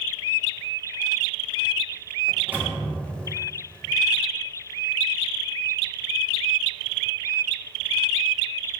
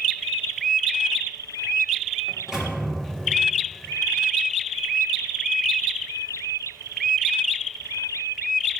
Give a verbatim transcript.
(no speech)